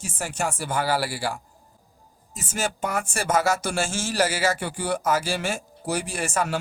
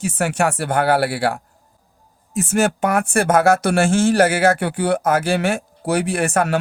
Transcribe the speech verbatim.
किस संख्या से भागा लगेगा? इसमें पाँच से भागा तो नहीं लगेगा, क्योंकि आगे में कोई भी ऐसा नंबर